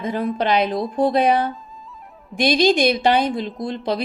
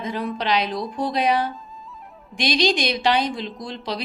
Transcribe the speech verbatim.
धर्म प्राय लोप हो गया। देवी देवताएं बिल्कुल पवित्र